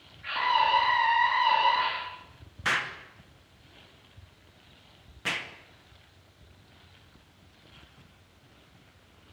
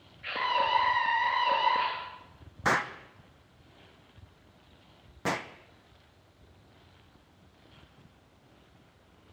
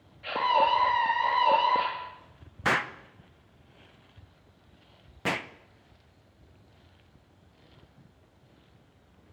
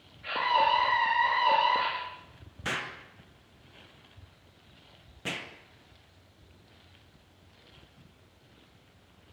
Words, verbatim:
(no speech)